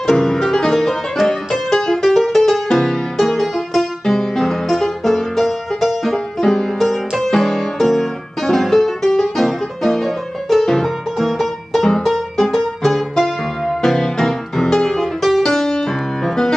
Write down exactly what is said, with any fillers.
(no speech)